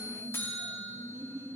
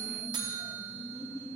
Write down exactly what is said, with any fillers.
(no speech)